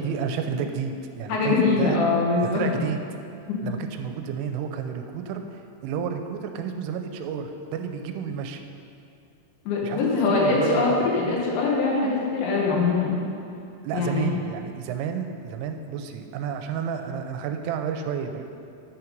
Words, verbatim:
دي انا شايف ان ده جديد يعني حاجه جديده اه ده طلع جديد ده ما كانش موجود زمان. هو كان الريكروتر اللي هو الريكروتر كان اسمه زمان اتش ار، ده اللي بيجيبه وبيمشي. ب- مش عارف بص هو الاتش ار الاتش ار بيعمل حاجات كتير قوي عموما لا زمان يعني. يعني زمان زمان بصي انا عشان انا انا انا خريج جامعه بقالي شويه